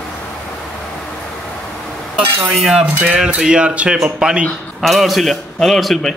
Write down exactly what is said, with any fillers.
અહીંયા ભેળ તૈયાર છે પપ્પાની. હાલો હર્ષિલ, હાલો હર્ષિલભાઈ.